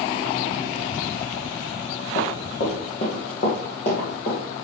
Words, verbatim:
(no speech)